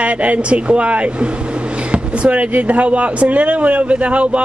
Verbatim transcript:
at Antique White. That's what I did the whole box. And then I went over the whole box.